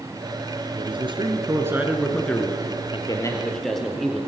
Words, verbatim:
What is this thing? Coincided with material. Like your man which does no evil.